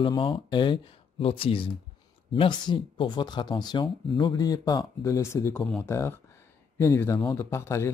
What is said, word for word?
et l'autisme. Merci pour votre attention. N'oubliez pas de laisser des commentaires, bien évidemment de partager